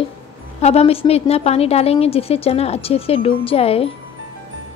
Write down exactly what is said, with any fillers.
अब हम इसमें इतना पानी डालेंगे जिससे चना अच्छे से डूब जाए।